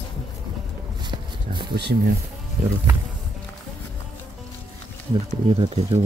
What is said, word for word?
자, 보시면 이렇게 이렇게 위에다 대죠.